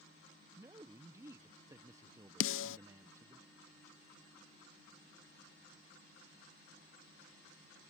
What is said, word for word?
No, indeed, said Missus Gilbert when the man took it.